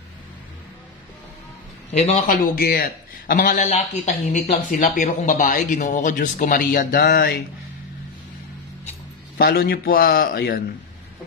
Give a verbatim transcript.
Ayun mga kalugit. Ang mga lalaki, tahimik lang sila. Pero kung babae, Ginoo ko, Diyos ko, Maria, day. Follow nyo po, uh, ayan.